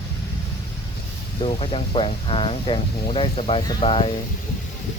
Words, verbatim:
ดูเขายังแกว่งหางแกว่งหูได้สบายๆ